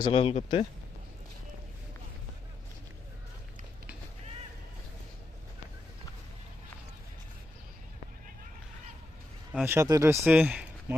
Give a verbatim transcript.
চলাচল করতে। সাথে রয়েছে